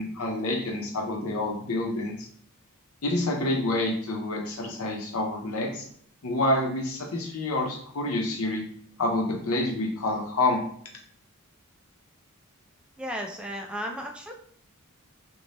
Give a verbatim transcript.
and legends about the old buildings. It is a great way to exercise our legs while we satisfy our curiosity about the place we call home. Yes, uh, I'm actually